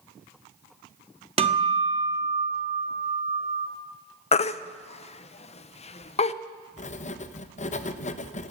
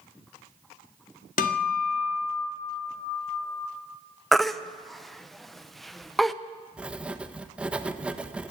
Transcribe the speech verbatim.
(no speech)